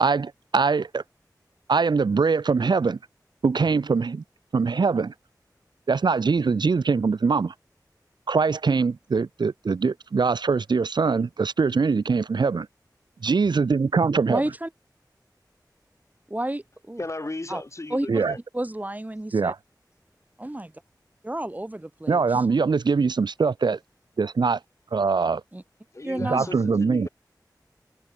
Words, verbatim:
I, I, I am the bread from heaven who came from, from heaven. That's not Jesus. Jesus came from his mama. Christ came, the, the, the God's first dear son, the spiritual entity came from heaven. Jesus didn't come from Why heaven. Are you trying to, why? Can I read something to you? Oh, he, yeah. he was lying when he yeah. said, oh my God, you're all over the place. No, I'm, I'm just giving you some stuff that that's not uh, you're not doctrines of men.